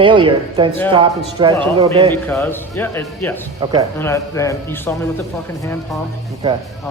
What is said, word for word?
Failure, then yeah. stop and stretch well, a little I mean, bit? Because, yeah, it, yes. Okay. And, I, then you saw me with the fucking hand pump. Okay. Um,